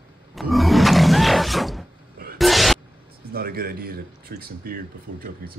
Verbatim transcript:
It's not a good idea to drink some beer before jumping some